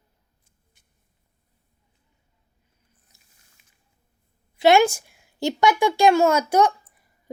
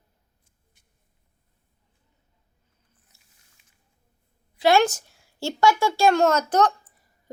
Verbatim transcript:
friends, ಇಪ್ಪತ್ತಕ್ಕೆ ಮೂವತ್ತು